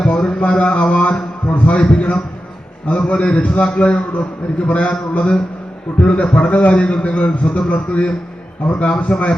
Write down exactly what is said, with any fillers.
പൗരന്മാരാവാൻ പ്രോത്സാഹിപ്പിക്കണം. അതുപോലെ രക്ഷിതാക്കളോട് എനിക്ക് പറയാനുള്ളത്, കുട്ടികളുടെ പഠനകാര്യങ്ങൾ നിങ്ങൾ ശ്രദ്ധ പുലർത്തുകയും അവർക്ക് ആവശ്യമായ